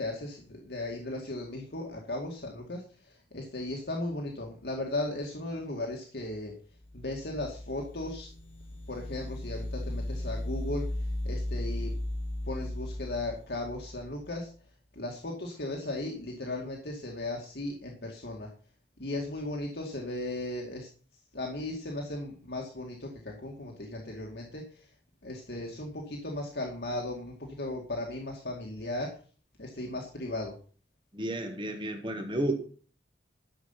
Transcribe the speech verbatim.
te haces de ahí de la Ciudad de México a Cabo San Lucas, este, y está muy bonito. La verdad es uno de los lugares que ves en las fotos. Por ejemplo, si ahorita te metes a Google este, y pones búsqueda Cabo San Lucas, las fotos que ves ahí literalmente se ve así en persona. Y es muy bonito, se ve, es, a mí se me hace más bonito que Cancún, como te dije anteriormente. Este, es un poquito más calmado, un poquito para mí más familiar, este, y más privado. Bien, bien, bien. Bueno, me gusta.